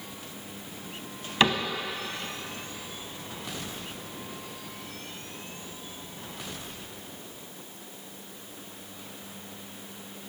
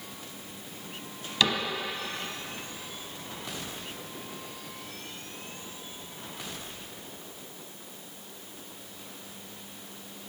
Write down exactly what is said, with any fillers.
(no speech)